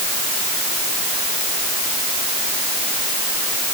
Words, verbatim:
(no speech)